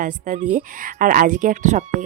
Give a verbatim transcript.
রাস্তা দিয়ে। আর আজকে একটা সবথেকে